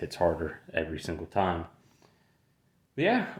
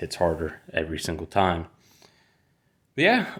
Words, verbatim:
hits harder every single time. But yeah,